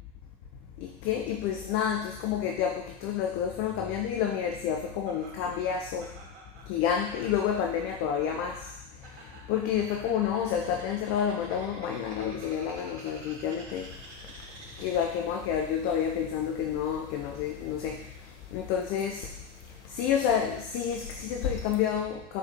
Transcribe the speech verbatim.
¿Y qué? Y pues nada, entonces como que de a poquito las cosas fueron cambiando y la universidad fue como un cambiazo gigante y luego de pandemia todavía más. Porque fue como no, o sea, estar ya encerrado lo manda a uno como ay, no, no, se la gana, o sea, definitivamente que la que me voy a quedar yo todavía pensando que no, que no sé, no sé. Entonces, sí, o sea, sí, es que sí siento que he cambiado,